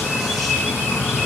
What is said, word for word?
(no speech)